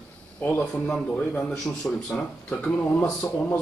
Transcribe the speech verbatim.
O lafından dolayı ben de şunu sorayım sana. Takımın olmazsa olmaz